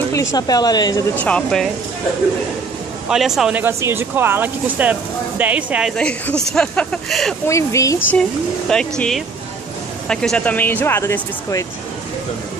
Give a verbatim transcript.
Simples chapéu laranja do Chopper. Olha só, o negocinho de koala que custa dez reais, aí custa um e vinte aqui. Só que eu já tô meio enjoada desse biscoito.